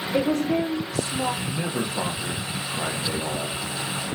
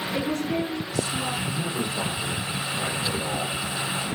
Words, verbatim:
It was very small. I never thought it right at all.